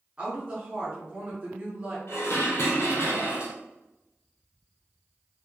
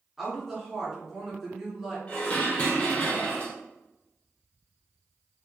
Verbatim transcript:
out of the heart of one of the new life.